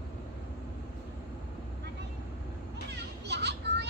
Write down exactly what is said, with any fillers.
Mà đây, cái này dễ coi